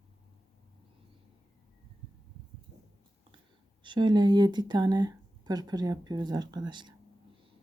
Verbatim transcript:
Şöyle yedi tane pırpır yapıyoruz arkadaşlar.